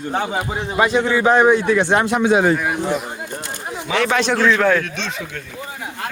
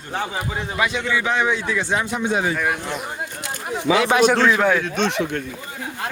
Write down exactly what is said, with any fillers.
বাইশাগুড়ির ভাই ইতে গেছে, আমি সামনে যাই। এই বাইশাগুড়ির ভাই দুশো কেজি